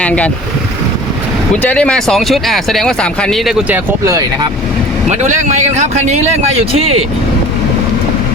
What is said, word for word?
งานกันกุญแจได้มาสองชุดอ่ะแสดงว่าสามคันนี้ได้กุญแจครบเลยนะครับมาดูเลขไมล์กันครับคันนี้เลขไมล์อยู่ที่